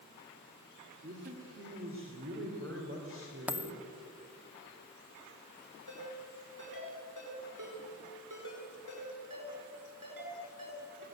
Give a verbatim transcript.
Do you think he was really very much scared?